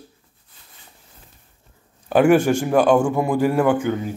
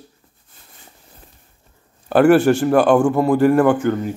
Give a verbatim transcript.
Arkadaşlar şimdi Avrupa modeline bakıyorum ilk.